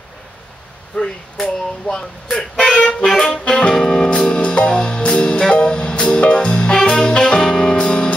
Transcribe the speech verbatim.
Three, four, one, two.